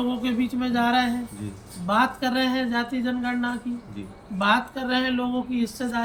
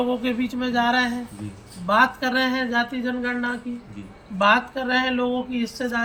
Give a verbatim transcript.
लोगों के बीच में जा रहे हैं, बात कर रहे हैं जाति जनगणना की, बात कर रहे हैं लोगों की हिस्सेदारी